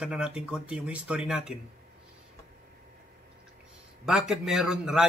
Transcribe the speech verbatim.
na natin konti yung history natin. Bakit meron